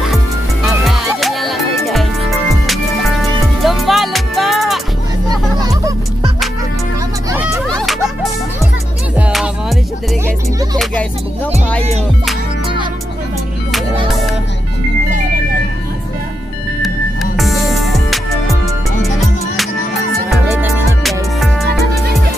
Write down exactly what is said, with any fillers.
Nah, aja nyala nih guys. Lumba, lumba. So, mga ni siya dali guys. Nindot kayo guys. Bugnaw kayo.